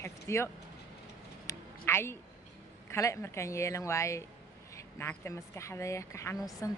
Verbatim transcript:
حفتيو عي كلا مركان يلان واي ناقته مسكحده ka xanuunsan